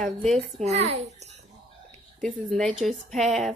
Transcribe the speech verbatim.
I have this one. This is Nature's Path